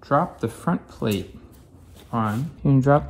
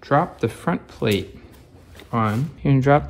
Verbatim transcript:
drop the front plate on. You're gonna drop